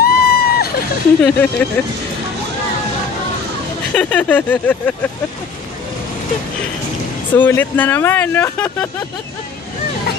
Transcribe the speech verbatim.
Sulit na naman, no?